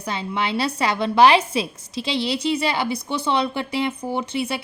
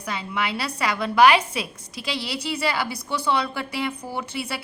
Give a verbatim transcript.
Sign minus seven by six, ठीक है, ये चीज़ है। अब इसको सॉल्व करते हैं, फोर थ्री सा